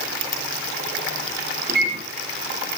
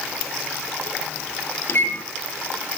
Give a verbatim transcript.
(no speech)